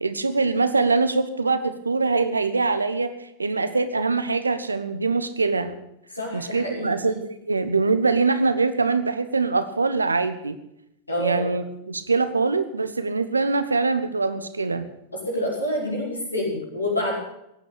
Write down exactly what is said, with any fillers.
تشوف المثل اللي انا شفته بقى في الصورة هي هيليق عليا. المقاسات اهم حاجة عشان دي مشكلة. صح، ده مشكلة حقيقي. المقاسات بالنسبة لينا احنا، غير كمان بحس ان الاطفال لا عادي، اه، يعني مش مشكلة خالص، بس بالنسبة لنا فعلا بتبقى مشكلة. قصدك الاطفال هتجيبينه بالسن وبعد